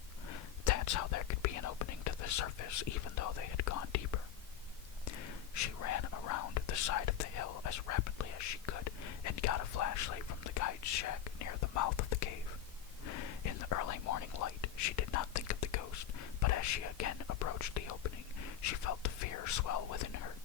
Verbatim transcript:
That's how there could be an opening to the surface even though they had gone deeper. She ran around the side of the hill as rapidly as she could and got a flashlight from the guide's shack near the mouth of the cave. In the early morning light, she did not think of the ghost, but as she again approached the opening, she felt the fear swell within her